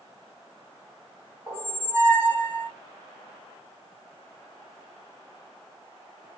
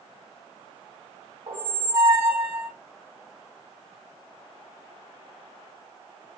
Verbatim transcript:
(no speech)